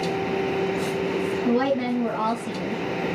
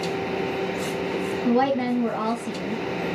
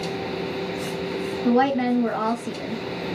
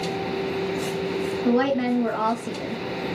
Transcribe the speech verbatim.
The white men were all seated.